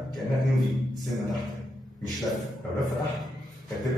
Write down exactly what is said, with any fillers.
كانها اتنين في سنه تحت، مش لفه، لو لفه تحت كانت